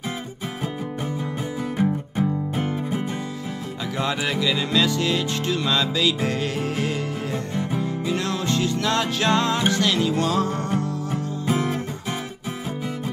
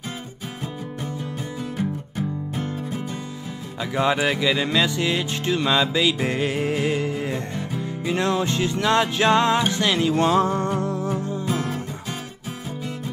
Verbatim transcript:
I gotta get a message to my baby. You know she's not just anyone.